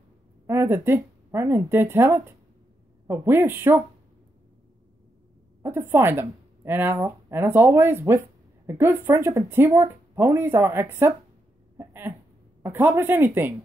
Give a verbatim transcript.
Ah, the di- Brandon did tell it? But we're sure to find them. And, uh, and as always, with a good friendship and teamwork, ponies are accept, uh, accomplish anything.